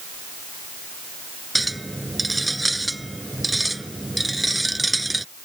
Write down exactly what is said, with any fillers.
(no speech)